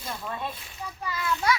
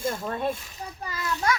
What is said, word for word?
Papa,